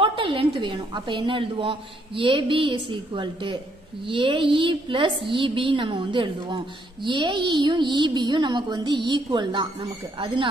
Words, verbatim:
Total length வேணும். அப்ப என்ன எழுதுவோம்? A B is equal to A E plus E B நம்ம வந்து எழுதுவோம். A E யும் E B யும் நமக்கு வந்து ஈக்குவல் தான் நமக்கு. அதனால